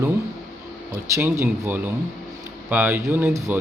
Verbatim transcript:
or change in volume per unit volume